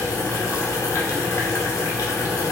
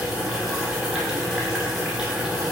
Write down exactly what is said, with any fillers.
(no speech)